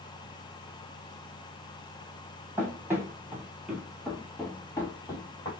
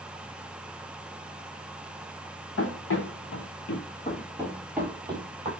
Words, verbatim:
(no speech)